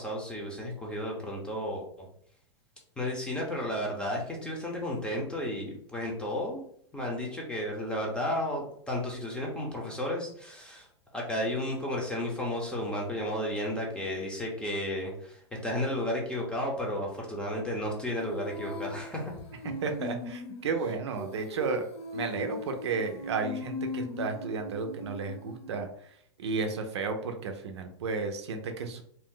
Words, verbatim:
pasado si hubieses escogido de pronto medicina, pero la verdad es que estoy bastante contento y pues en todo me han dicho que la verdad, o tanto instituciones como profesores, acá hay un comercial muy famoso de un banco llamado Davivienda que dice que estás en el lugar equivocado, pero afortunadamente no estoy en el lugar equivocado. Qué bueno, de hecho me alegro porque hay gente que está estudiando algo que no les gusta y eso es feo porque al final pues siente que su